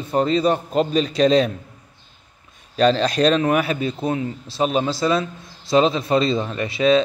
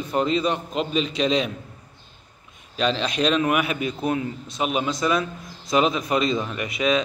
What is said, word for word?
الفريضة قبل الكلام. يعني أحيانا واحد بيكون صلى مثلا صلاة الفريضة العشاء